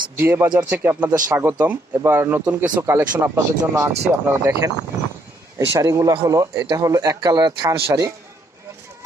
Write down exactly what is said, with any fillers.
DA বাজার থেকে আপনাদের স্বাগতম। এবার নতুন কিছু কালেকশন আপনাদের জন্য আনছি, আপনারা দেখেন। এই শাড়িগুলো হলো, এটা হলো এক কালারের থান শাড়ি,